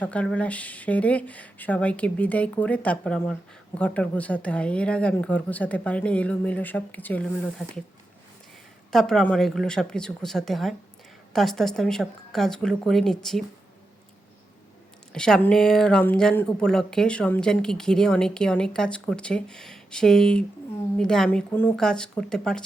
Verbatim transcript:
সকালবেলা সেরে সবাইকে বিদায় করে তারপর আমার ঘরটার গোছাতে হয়। এর আগে আমি ঘর গোছাতে পারি না, এলোমেলো সব কিছু এলোমেলো থাকে। তারপর আমার এগুলো সব কিছু গোছাতে হয়। তো আস্তে আস্তে আমি সব কাজগুলো করে নিচ্ছি। সামনে রমজান উপলক্ষে, রমজানকে ঘিরে অনেকে অনেক কাজ করছে, সেই বিধে আমি কোনো কাজ করতে পারছি